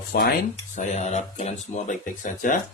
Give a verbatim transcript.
fine. Saya harap kalian semua baik-baik saja.